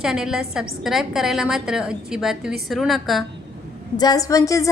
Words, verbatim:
चॅनेलला सबस्क्राईब करायला मात्र अजिबात विसरू नका। जास्वंदचे